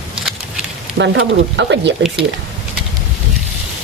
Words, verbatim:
บรรพบุรุษเขาก็เหยียบไปสิล่ะ